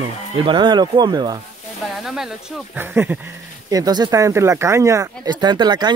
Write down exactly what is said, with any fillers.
El banano se lo come, va. El banano me lo chupo. Y entonces está entre la caña, está entre la caña.